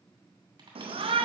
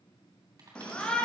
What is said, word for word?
(no speech)